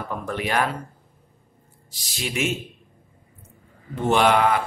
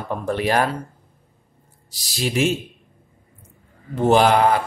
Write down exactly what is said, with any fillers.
pembelian C D buat